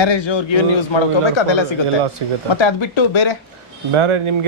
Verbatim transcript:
marriage ಅವ್ರಿಗೆ ಏನು use ಮಾಡ್ಕೋಬೇಕು ಅದೆಲ್ಲ ಸಿಗುತ್ತೆ ಮತ್ತೆ ಅದು ಬಿಟ್ಟು ಬೇರೆ ಬೇರೆ ನಿಮಗೆ